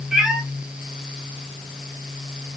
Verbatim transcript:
(no speech)